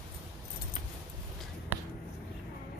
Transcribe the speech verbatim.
(no speech)